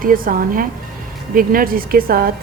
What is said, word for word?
आसान है। बिगनर जिसके साथ